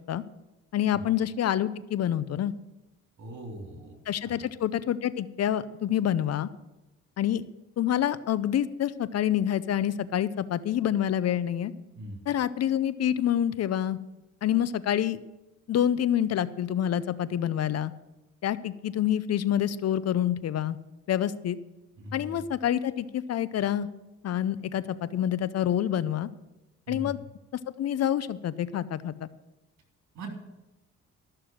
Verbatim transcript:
असतं आणि आपण जशी आलू टिक्की बनवतो ना तशा त्याच्या छोट्या-छोट्या टिक्क्या तुम्ही बनवा आणि तुम्हाला अगदीच जर सकाळी निघायचं आहे आणि सकाळी चपातीही बनवायला वेळ नाहीये, तर रात्री तुम्ही पीठ मळून ठेवा आणि मग सकाळी दोन तीन मिनिटं लागतील तुम्हाला चपाती बनवायला. त्या टिक्की तुम्ही फ्रिजमध्ये स्टोअर करून ठेवा व्यवस्थित आणि मग सकाळी त्या टिक्की फ्राय करा. छान एका चपातीमध्ये त्याचा रोल बनवा आणि मग तसं तुम्ही जाऊ शकता ते खाता-खाता. मग